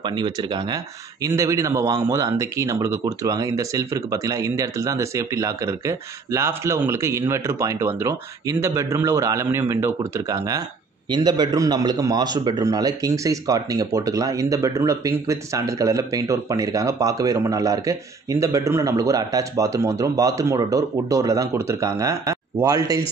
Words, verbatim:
பண்ணி வச்சுருக்காங்க. இந்த வீடு நம்ம வாங்கும்போது அந்த கீ நம்மளுக்கு கொடுத்துருவாங்க. இந்த செல்ஃப் இருக்குது பார்த்தீங்களா, இந்த இடத்துல தான் அந்த சேஃப்டி லாக்கர் இருக்குது. லாஃப்ட்டில் உங்களுக்கு இன்வெர்டர் பாயிண்ட் வந்துடும். இந்த பெட்ரூமில் ஒரு அலுமினியம் விண்டோ கொடுத்துருக்காங்க. இந்த பெட்ரூம் நம்மளுக்கு மாஸ்டர் பெட்ரூம்னால கிங் சைஸ் காட் நீங்கள் போட்டுக்கலாம். இந்த பெட்ரூமில் பிங்க் வித் சாண்டல் கலரில் பெயிண்ட் ஒர்க் பண்ணியிருக்காங்க. பார்க்கவே ரொம்ப நல்லாயிருக்கு. இந்த பெட்ரூமில் நம்மளுக்கு ஒரு அட்டாச் பாத்ரூம் வந்துடும். பாத்ரூமோட டோர் உட் டோரில் தான் கொடுத்துருக்காங்க. வால் டைல்ஸ்